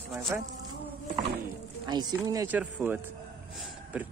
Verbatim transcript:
my friend. I see miniature food.